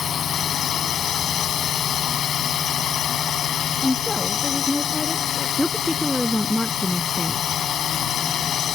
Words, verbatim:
And so, there was no side extra. No particular event marked the next day.